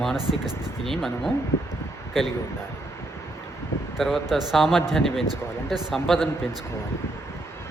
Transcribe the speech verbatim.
మానసిక స్థితిని మనము కలిగి ఉండాలి. తర్వాత సామర్థ్యాన్ని పెంచుకోవాలి, అంటే సంపదను పెంచుకోవాలి.